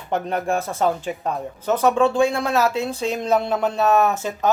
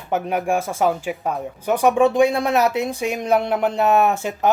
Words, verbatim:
pag nag uh, sa sound check tayo. So sa Broadway naman natin, same lang naman na setup.